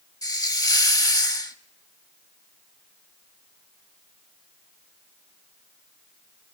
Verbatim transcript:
(no speech)